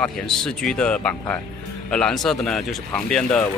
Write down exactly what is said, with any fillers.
大田市居的板块，而蓝色的呢就是旁边的